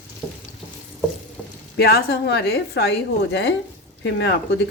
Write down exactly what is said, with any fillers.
प्याज हमारे फ्राई हो जाएं फिर मैं आपको